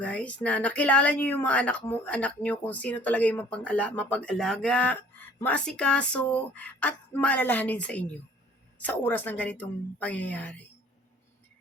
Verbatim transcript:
Guys, na nakilala niyo yung mga anak mo anak niyo kung sino talaga yung mapang-ala mapag-alaga, maasikaso, at maalalahanin sa inyo, sa oras ng ganitong pangyayari.